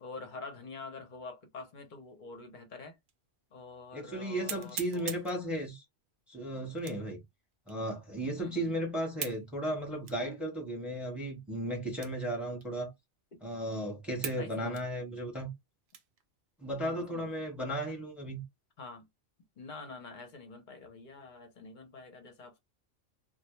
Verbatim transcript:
और हरा धनिया अगर हो आपके पास में तो वो और भी बेहतर है। और एक्चुअली ये सब अ, चीज मेरे थोड़ा पास है। सु- सुनिए भाई, आ, ये सब हम्म चीज मेरे पास है। थोड़ा मतलब गाइड कर दोगे? मैं अभी मैं किचन में जा रहा हूँ थोड़ा। आ, कैसे नहीं बनाना है मुझे बता बता दो थोड़ा, मैं बना ही लूँ अभी। हाँ, ना ना ना ऐसे नहीं बन पाएगा भैया, ऐसे नहीं बन पाएगा जैसा आप